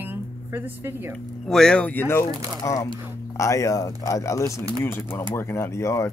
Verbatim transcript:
for this video? Well, you know, um, I, uh, I I listen to music when I'm working out in the yard.